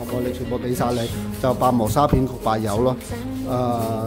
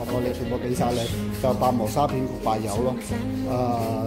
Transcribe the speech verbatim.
我哋全部俾晒你，就白磨沙片焗白柚咯，誒、呃。